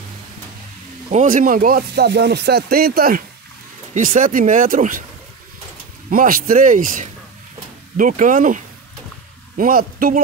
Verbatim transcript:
onze mangotes tá dando setenta e sete metros. Mais três do cano. Uma tubulação.